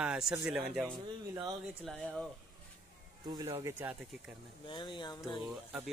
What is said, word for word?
हाँ सब्जी लेवन जाऊँ। मिलाओगे चलाया हो तू व्लॉग चाहते की करना मैं भी तो अभी